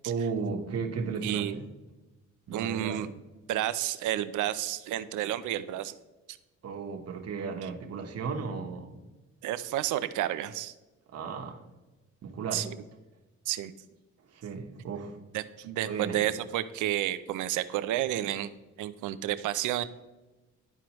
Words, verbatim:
Uh, ¿qué, qué te y lesionaste? ¿Dónde? un brazo, el brazo entre el hombro y el brazo. Oh, ¿pero qué? ¿Articulación o...? Eh, fue sobrecargas. Ah, muscular. Sí, sí. Sí, uf. De- después de Jodido. eso fue que comencé a correr y le en- encontré pasión.